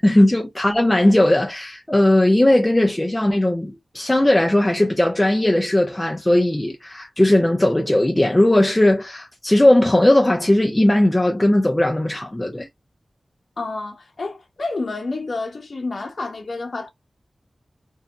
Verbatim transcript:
就爬了蛮久的。呃，因为跟着学校那种相对来说还是比较专业的社团，所以就是能走得久一点。如果是其实我们朋友的话，其实一般你知道根本走不了那么长的，对。哦，哎，那你们那个就是南法那边的话，